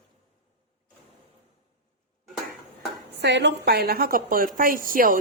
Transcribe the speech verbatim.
ใส่ลงไปแล้วเขาก็เปิดไฟเคี่ยว